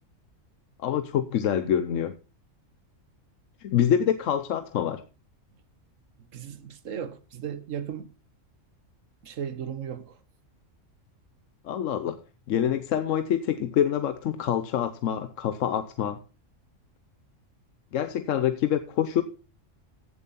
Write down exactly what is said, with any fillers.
Ama çok güzel görünüyor. Bizde bir de kalça atma var. Biz, bizde yok. Bizde yakın şey durumu yok. Allah Allah. Geleneksel Muay Thai tekniklerine baktım. Kalça atma, kafa atma. Gerçekten rakibe koşup